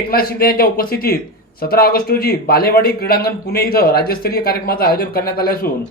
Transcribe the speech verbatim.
एकनाथ शिंदे यांच्या उपस्थितीत सतरा ऑगस्ट रोजी बालेवाडी क्रीडांगण पुणे इथं राज्यस्तरीय कार्यक्रमाचं आयोजन करण्यात आले असून